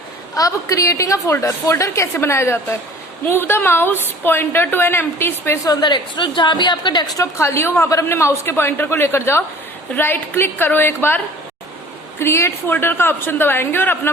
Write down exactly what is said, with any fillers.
अब creating a folder, folder कैसे बनाया जाता है? Move the mouse pointer to an empty space on the desktop. जहां भी आपका डेस्कटॉप खाली हो वहां पर अपने माउस के पॉइंटर को लेकर जाओ, राइट क्लिक करो, एक बार क्रिएट फोल्डर का ऑप्शन दबाएंगे और अपना